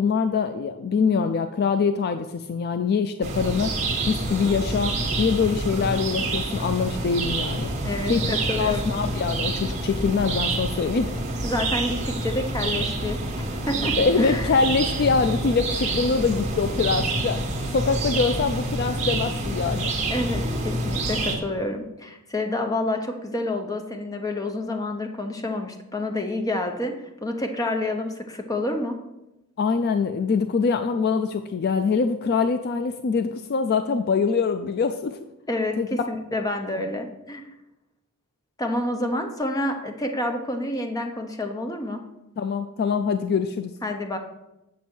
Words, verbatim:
Bunlar da ya, bilmiyorum ya, kraliyet ailesisin yani, ye işte paranı, mis gibi yaşa. Niye böyle şeylerle uğraşıyorsun, anlamış değilim yani. Evet, Tek katılıyorum. ne yap yani, o çocuk çekilmez, ben sana söyleyeyim. Zaten gittikçe de kelleşti. Evet, kelleşti yani, bütün yakışıklılığı da gitti o prensle. Sokakta görsen bu prens demezsin yani. Evet, kesinlikle katılıyorum. Sevda, vallahi çok güzel oldu. Seninle böyle uzun zamandır konuşamamıştık. Bana da iyi geldi. Bunu tekrarlayalım sık sık, olur mu? Aynen, dedikodu yapmak bana da çok iyi geldi. Hele bu kraliyet ailesinin dedikodusuna zaten bayılıyorum, biliyorsun. Evet, Tekrar kesinlikle ben de öyle. Tamam, o zaman sonra tekrar bu konuyu yeniden konuşalım, olur mu? tamam tamam, hadi görüşürüz. Hadi bak.